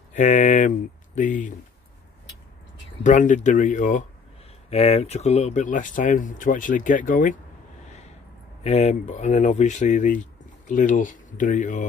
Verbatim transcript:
Um, the branded Dorito uh, took a little bit less time to actually get going, um, and then obviously the little Dorito